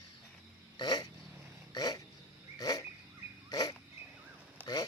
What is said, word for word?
Eh? Eh? Eh? Eh? Eh?